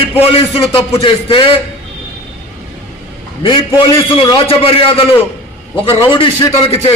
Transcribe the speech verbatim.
పోలీసులు తప్పు చేస్తే, మీ పోలీసులు రాజ్య మర్యాదలు ఒక రౌడీ షీటర్కి